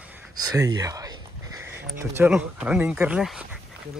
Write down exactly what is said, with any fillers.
सही है भाई। तो चलो रनिंग कर ले।